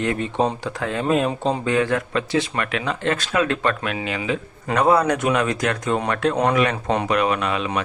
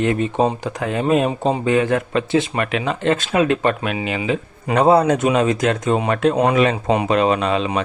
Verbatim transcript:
એ બી કોમ તથા એમએ એમ કોમ બે હજાર પચીસ માટેના એક્સટર્નલ ડિપાર્ટમેન્ટની અંદર નવા અને જૂના વિદ્યાર્થીઓ માટે ઓનલાઈન ફોર્મ ભરવાના હાલમાં